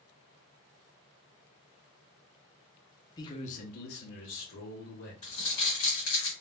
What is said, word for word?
Speakers and listeners strolled away.